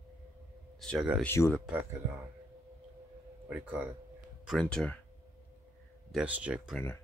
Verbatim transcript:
See, I got a Hewlett Packard, um, what do you call it? Printer, DeskJet printer.